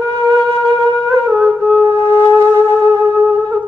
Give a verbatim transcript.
(no speech)